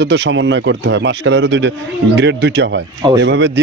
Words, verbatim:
তো সমন্বয় করতে হয়, মাসকালেরও দুইটা গ্রেড দুইটা হয়, এভাবে